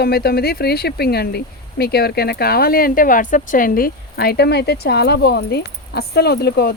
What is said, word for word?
తొంభై తొమ్మిది free shipping అండి. మీకు ఎవరికైనా కావాలి అంటే వాట్సాప్ చేయండి. ఐటమ్ అయితే చాలా బాగుంది, అస్సలు వదులుకోవద్దు.